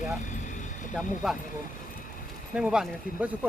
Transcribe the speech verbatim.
ประจำหมู่บ้านครับผมในหมู่บ้านเนี่ยถิ่นเบิร์ดสุก